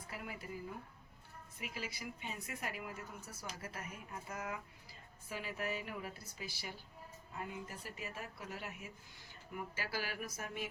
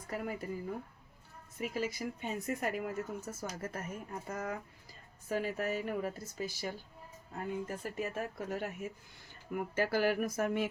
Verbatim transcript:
नमस्कार मैत्रिणींनो, Shri collection fancy साडीमध्ये तुमचं स्वागत आहे। आता सण येत आहे नवरात्री स्पेशल आणि त्यासाठी आता कलर आहेत, मग त्या कलरनुसार मी एक